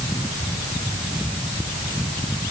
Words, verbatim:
(no speech)